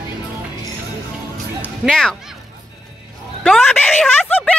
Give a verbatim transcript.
Now. Go on, baby, hustle, baby!